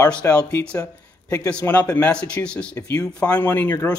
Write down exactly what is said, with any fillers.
bar-style pizza. Pick this one up in Massachusetts. If you find one in your grocery